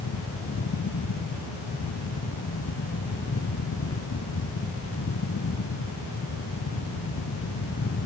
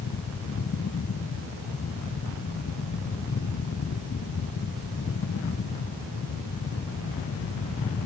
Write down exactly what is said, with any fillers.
(no speech)